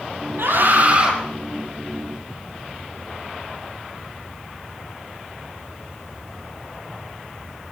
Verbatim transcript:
(no speech)